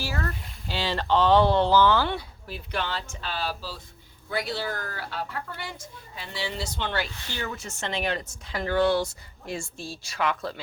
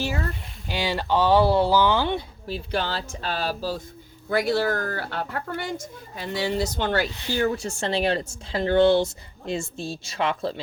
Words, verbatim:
here, and all along we've got uh, both regular uh, peppermint, and then this one right here, which is sending out its tendrils, is the chocolate mint.